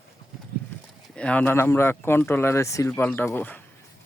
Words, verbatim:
এখন আমরা কন্ট্রোলারের সিল পাল্টাবো।